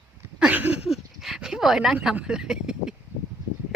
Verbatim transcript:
พี่บอยนั่งทำอะไร